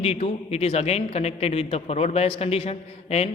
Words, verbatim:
D two, it is again connected with the forward bias condition, and